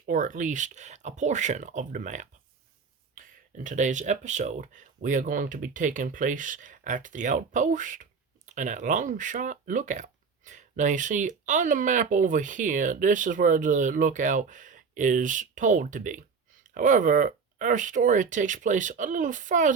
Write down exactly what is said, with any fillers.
or at least a portion of the map. In today's episode, we are going to be taking place at the Outpost and at Longshot Lookout. Now you see, on the map over here, this is where the lookout is told to be. However, our story takes place a little farther